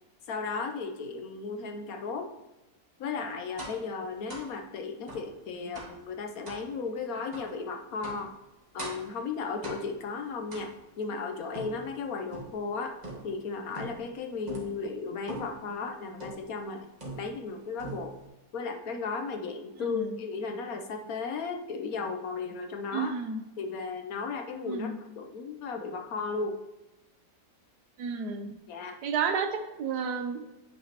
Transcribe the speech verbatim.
Sau đó thì chị mua thêm cà rốt. Với lại à, bây giờ nếu như mà tiện các chị thì người ta sẽ bán luôn cái gói gia vị bọc kho. Ừ, không biết là ở chỗ chị có không nha, nhưng mà ở chỗ em á, mấy cái quầy đồ khô á, thì khi mà hỏi là cái cái nguyên liệu bán bọc kho là người ta sẽ cho mình bán cho mình một cái gói bột với lại cái gói mà dạng tương, ừ. Kiểu nghĩ là nó là sa tế kiểu dầu màu điều rồi trong đó, ừ. Thì về nấu ra cái mùi ừ. nó chuẩn bị bọc kho luôn. Ừ. Dạ. Cái gói đó chắc uh,